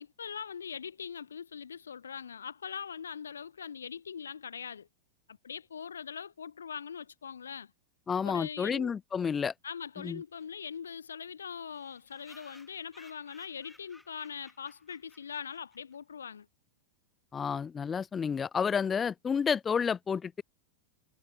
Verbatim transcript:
இப்பலாம் வந்து எடிட்டிங் அப்படின்னு சொல்லிட்டு சொல்றாங்க. அப்பலாம் வந்து அந்த அளவுக்கு அந்த எடிட்டிங்லாம் கிடையாது. அப்படியே போடுறதளவு போட்டுருவாங்கன்னு வச்சுக்கோங்களேன். ஆமா. ஒரு எண் தொழில்நுட்பம் இல்ல. ஆமா ம். தொழில்நுட்பம்ல எண்பது சதவீதம் சதவீதம் வந்து என்ன பண்ணுவாங்கன்னா, எடிட்டிங்க்கான பாசிபிலிட்டீஸ் இல்லாதனால அப்படியே போட்டுருவாங்க. ஆ நல்லா சொன்னீங்க. அவர் அந்த துண்ட தோள்ல போட்டுட்டு